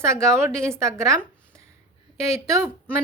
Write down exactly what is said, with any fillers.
gaul di Instagram, yaitu